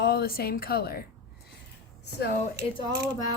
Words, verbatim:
all the same color. So it's all about